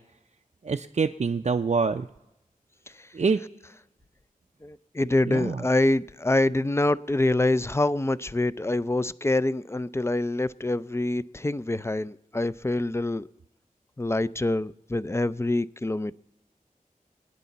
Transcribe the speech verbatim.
escaping the world. It, It did. uh, yeah, I I did not realize how much weight I was carrying until I left everything behind. I felt l- lighter with every kilometer.